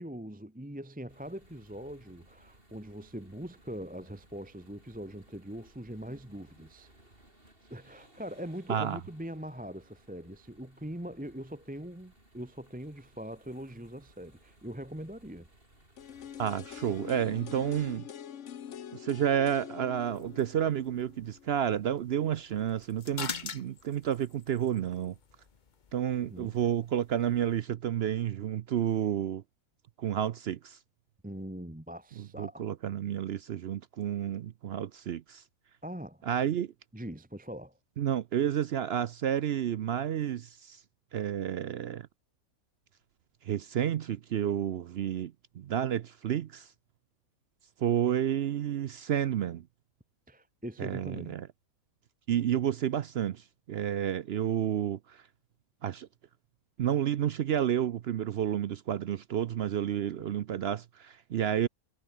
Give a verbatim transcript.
curioso. E assim, a cada episódio onde você busca as respostas do episódio anterior, surgem mais dúvidas. Cara, é muito, é Ah, muito bem amarrada essa série. Assim, o clima, eu, eu só tenho, eu só tenho de fato elogios à série. Eu recomendaria. ah, show. É, então você já é ah, o terceiro amigo meu que diz, cara, dá, dê uma chance, não tem muito, não tem muito a ver com terror, não. Então eu Hum, vou colocar na minha lista também junto com Round Six. hum, Vou massa. colocar na minha lista junto com, com Round Six. Ah, Aí, diz, pode falar. não, eu ia dizer assim, a, a série mais é, recente que eu vi da Netflix foi Sandman. Esse eu vi também. E, e eu gostei bastante. É, eu ach- não li, não cheguei a ler o primeiro volume dos quadrinhos todos, mas eu li, eu li um pedaço. E aí